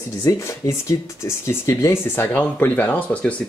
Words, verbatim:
utiliser. Et ce qui est, ce qui est, ce qui est bien, c'est sa grande polyvalence parce que c'est